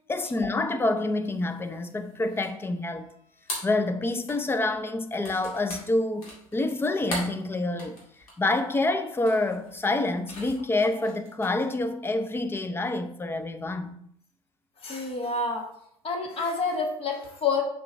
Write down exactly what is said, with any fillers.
is not about limiting happiness but protecting health. Well, the peaceful surroundings allow us to live fully and think clearly. By caring for silence, we care for the quality of everyday life for everyone. Yeah, and as I reflect for